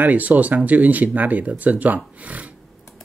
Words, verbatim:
哪里受伤就引起哪里的症状。